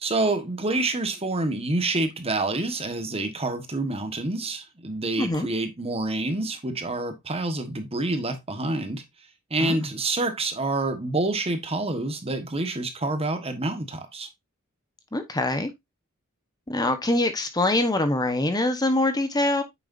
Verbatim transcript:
So, glaciers form U shaped valleys as they carve through mountains. They Hmm. create moraines, which are piles of debris left behind. And Ah, cirques are bowl shaped hollows that glaciers carve out at mountaintops. okay. Now, can you explain what a moraine is in more detail?